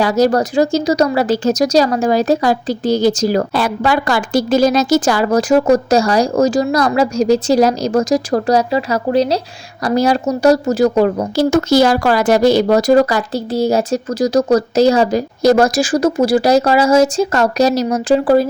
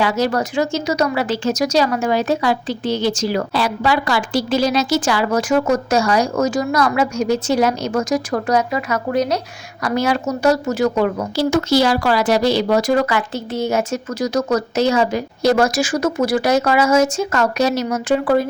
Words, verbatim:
আগের বছরও কিন্তু তোমরা দেখেছো যে আমাদের বাড়িতে কার্তিক দিয়ে গেছিল। একবার কার্তিক দিলে নাকি চার বছর করতে হয়, ওই জন্য আমরা ভেবেছিলাম এবছর ছোট একটা ঠাকুর এনে আমি আর কুন্তল পুজো করব। কিন্তু কি আর করা যাবে, এবছরও কার্তিক দিয়ে গেছে, পুজো তো করতেই হবে। এবছর শুধু পুজোটাই করা হয়েছে, কাউকে আর নিমন্ত্রণ করিনি।